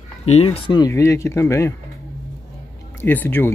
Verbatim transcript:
E sim, vi aqui também esse de